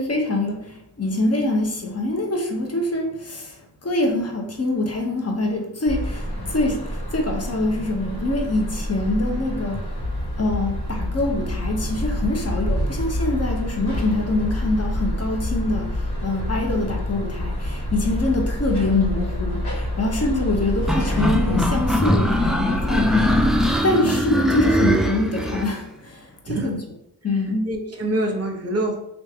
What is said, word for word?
非常的以前非常的喜欢，因为那个时候就是歌也很好听，舞台很好看。最最最搞笑的是什么？因为以前的那个呃打歌舞台其实很少有，不像现在就什么平台都能看到很高清的嗯、呃、idol 的打歌舞台。以前真的特别模糊，然后甚至我觉得会成为那种像素的但是就是很容易的看，就特别嗯，以前没有什么娱乐